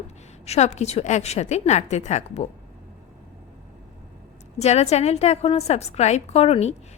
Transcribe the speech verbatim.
সব কিছু একসাথে নাড়তে থাকবো। যারা চ্যানেলটা এখনও সাবস্ক্রাইব করনি